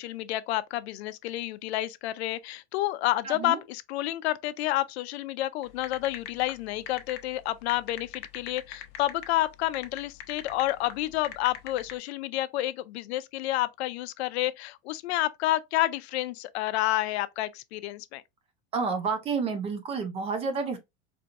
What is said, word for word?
Social media को आपका business के लिए यूटिलाइज कर रहे हैं। तो अ, हाँ, जब हाँ। आप स्क्रोलिंग करते थे, आप सोशल मीडिया को उतना ज़्यादा यूटिलाइज नहीं करते थे अपना बेनिफिट के लिए, तब का आपका मेंटल स्टेट और अभी जब आप सोशल मीडिया को एक बिजनेस के लिए आपका यूज़ कर रहे हैं, उसमें आपका क्या डिफरेंस रहा है आपका एक्सपीरियंस में? अ, वाक़ई में बिल्कुल बहुत ज़्यादा डिफ